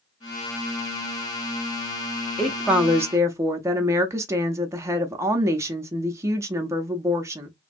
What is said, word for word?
It follows, therefore, that America stands at the head of all nations in the huge number of abortion.